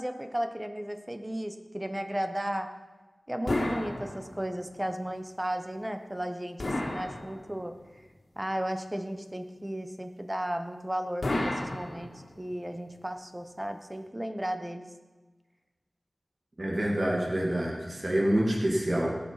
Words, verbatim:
porque ela queria me ver feliz, queria me agradar. E é muito bonito essas coisas que as mães fazem, né, pela gente, assim, eu acho muito... Ah, eu acho que a gente tem que sempre dar muito valor para esses momentos que a gente passou, sabe? Sempre lembrar deles. É verdade, verdade. Isso aí é muito especial.